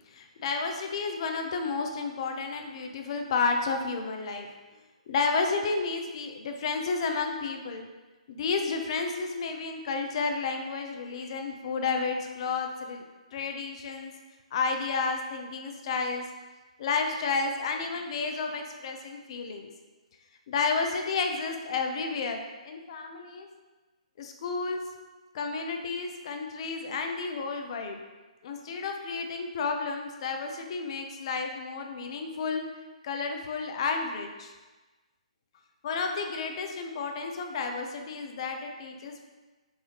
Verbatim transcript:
Diversity is one of the most important and beautiful parts of human life. Diversity means the differences among people. These differences may be in culture, language, religion, food habits, clothes, re- traditions, ideas, thinking styles, lifestyles, and even ways of expressing feelings. Diversity exists everywhere in families, schools, communities, countries, and the whole world. Instead of creating problems, diversity makes life more meaningful, colorful, and rich. One of the greatest importance of diversity is that it teaches